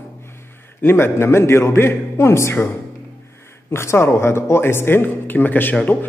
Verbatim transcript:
اللي ما عندنا ما نديرو به ونمسحوه. نختاروا هذا او اس ان كما كتشاهدوا،